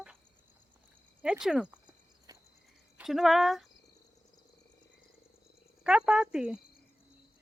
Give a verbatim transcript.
हे चुनू, चुनू बाळा काय पाहते?